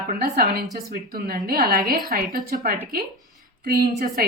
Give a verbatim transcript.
కాకుండా seven inches width ఉందండి. అలాగే హైట్ వచ్చేపాటికి త్రీ ఇంచెస్